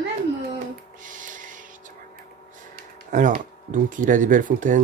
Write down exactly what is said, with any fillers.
Même. Euh... Alors, donc il a des belles fontaines.